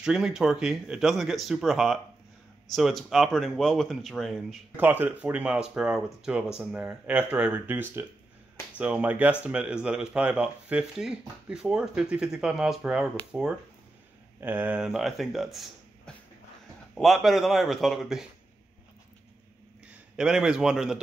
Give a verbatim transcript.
Extremely torquey, it doesn't get super hot, so it's operating well within its range. I clocked it at forty miles per hour with the two of us in there after I reduced it. So my guesstimate is that it was probably about fifty before, fifty, fifty-five miles per hour before. And I think that's a lot better than I ever thought it would be. If anybody's wondering, the